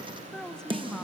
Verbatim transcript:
Girl's name on